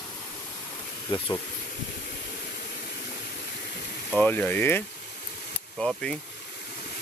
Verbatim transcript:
Já solto. Olha aí. Top, hein?